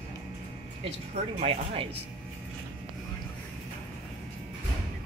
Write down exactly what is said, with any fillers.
It's hurting my eyes.